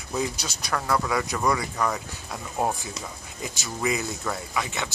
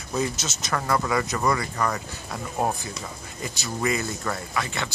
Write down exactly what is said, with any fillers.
where you just turn up at our Djibouti card and off you go. It's really great. I get